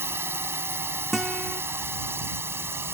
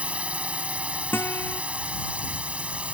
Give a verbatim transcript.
(no speech)